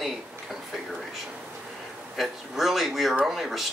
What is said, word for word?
configuration. It's really, we are only restricted